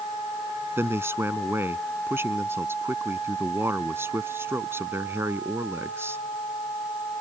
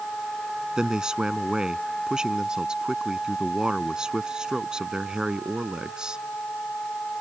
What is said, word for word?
Then they swam away, pushing themselves quickly through the water with swift strokes of their hairy oar legs.